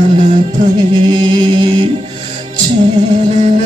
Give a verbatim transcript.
pray.